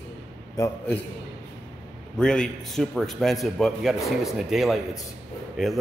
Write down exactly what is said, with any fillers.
You know, it's really super expensive, but you got to see this in the daylight. It's it looks